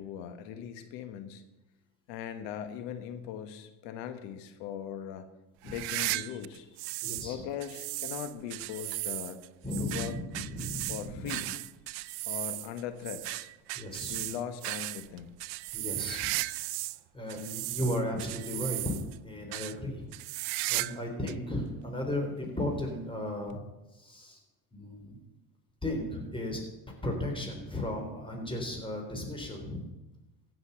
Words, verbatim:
to uh, release payments and uh, even impose penalties for uh, breaking the rules. Workers cannot be forced uh, to work for free or under threat. Yes. We lost time with them. Yes, uh, you are absolutely right, and I agree. And I think another important uh, thing is protection from unjust uh, dismissal.